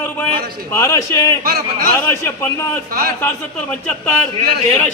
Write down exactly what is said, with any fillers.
रुपये बाराशे बाराशे पन्नास साठ सत्तर पंच्याहत्तर तेराशे